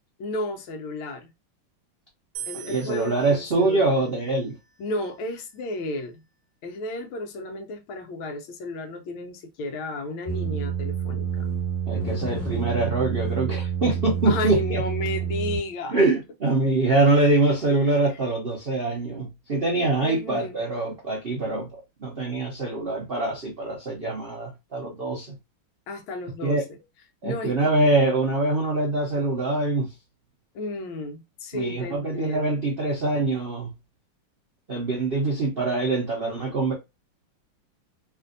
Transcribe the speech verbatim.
No, celular. El, ¿Y el el juego celular es suyo celular. o de él? No, es de él. Es de él, pero solamente es para jugar. Ese celular no tiene ni siquiera una línea telefónica. Es que ese es el primer error, yo creo que. Ay, no me diga. A mi hija no le dimos celular hasta los doce años. Sí tenía iPad, Ay, pero aquí, pero no tenía celular para así, para hacer llamadas hasta los doce. Hasta los doce. Es no, que, es una, que... Vez, una vez uno les da celular. Mm, sí, mi hijo que tiene veintitrés años, es bien difícil para él entablar una conversación